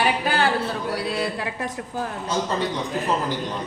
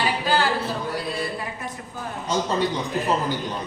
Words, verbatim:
கரெக்டா இருந்துரும். இது கரெக்டா ஸ்டிஃபா அது பண்ணிக்கலாம். ஸ்டிஃபா பண்ணிக்கலாம்.